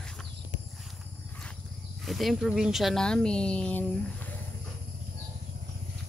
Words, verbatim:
Ito yung probinsya namin.